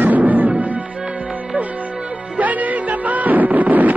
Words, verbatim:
Jenny, the